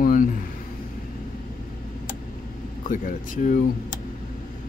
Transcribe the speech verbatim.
One. Click out of two.